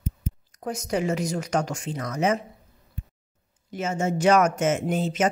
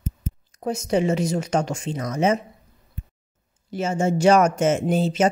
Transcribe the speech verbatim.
Questo è il risultato finale. Li adagiate nei piatti